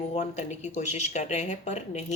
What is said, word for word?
move on करने की कोशिश कर रहे हैं पर नहीं